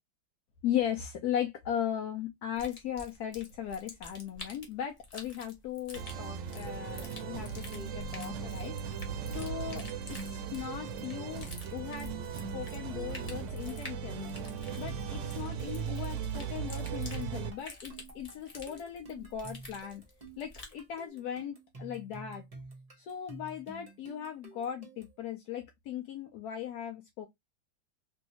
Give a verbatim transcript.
Yes, like um, as you have said, it's a very sad moment, but we have to talk. Uh, we have to take a talk, right? So it's not you who has spoken those words intentionally, but it's not you who has spoken words intentionally, but it, it's the totally the God plan. Like it has went like that. So by that you have got depressed, like thinking why I have spoken